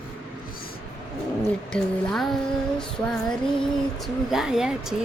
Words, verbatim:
विठ्ठला स्वारी चुगायाची